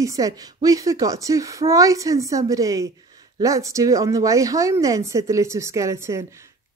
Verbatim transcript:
He said, "We forgot to frighten somebody." "Let's do it on the way home then," said the little skeleton.